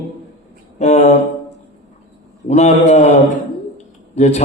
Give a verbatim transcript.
ওনার যে